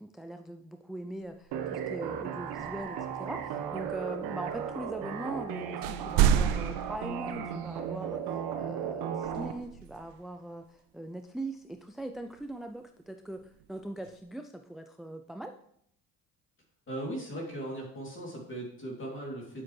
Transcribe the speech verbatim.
tu as l'air de beaucoup aimer euh, tout ce qui est audiovisuel, et cetera. Donc, euh, bah, en fait, tous les abonnements, de, de, tu vas avoir Prime, tu vas avoir euh, Disney, tu vas avoir euh, Netflix, et tout ça est inclus dans la box. Peut-être que dans ton cas de figure, ça pourrait être euh, pas mal. Euh, oui, c'est vrai qu'en y repensant, ça peut être pas mal le fait